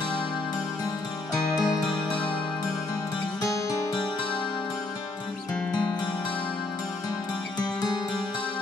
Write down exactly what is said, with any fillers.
(no speech)